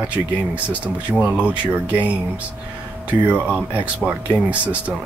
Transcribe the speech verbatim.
Not your gaming system, but you want to load your games to your um, Xbox gaming system.